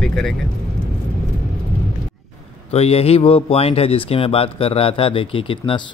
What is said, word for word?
भी करेंगे। तो यही वो पॉइंट है जिसकी मैं बात कर रहा था। देखिए कितना